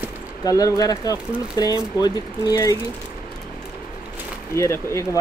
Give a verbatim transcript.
Colour वगैरह का full claim, कोई दिक्कत नहीं आएगी। ये देखो एक